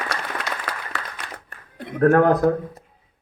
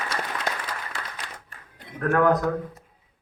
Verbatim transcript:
धन्यवाद सर.